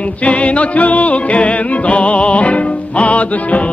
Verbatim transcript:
の中堅と貧し